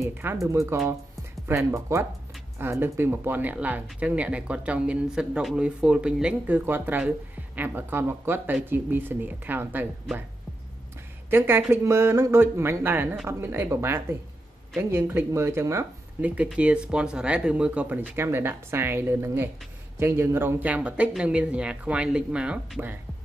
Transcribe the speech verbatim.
tháng đôi mươi co friend bảo quát lương pin một bọn nè là chắc nè này còn trong mình sân rộng lùi full pin lính cứ có tới app account một quát tới chịu business account tới bạn chẳng cái click mơ nó đôi mạnh đài nó admin ấy bảo bá thì chẳng dừng click mơ chẳng máu nick cái chia sponsor ra từ mười company cam để đặt xài lên là nghề chẳng dừng rong trang và tích năng biên nhà khoai lịch máu bà